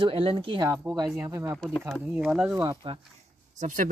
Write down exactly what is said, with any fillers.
जो एलन की है आपको गाइस यहाँ पे मैं आपको दिखा दूँ, ये वाला जो आपका सबसे